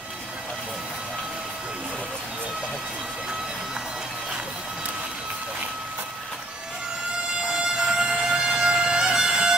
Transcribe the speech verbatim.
(no speech)